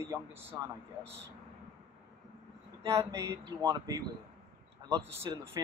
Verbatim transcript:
the youngest son, I guess. But Dad made you want to be with him. I'd love to sit in the family